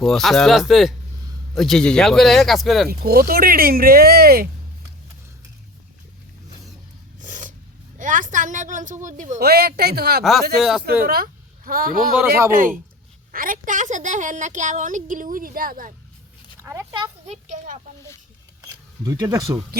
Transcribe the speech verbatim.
আস্তে আস্তে ওই যে যে খেয়াল করে কাজ করেন কত ডিম রে রাস্তা আমনে গলম সুপুর দিব ওই একটাই তো হাফ আস্তে আস্তে কেমন বড় সাবু আরেকটা আছে দেখেন নাকি আর অনেকগুলো উড়ি দাও যায় আরেকটা আছে দুইটা আপন দেখি দুইটা দেখছো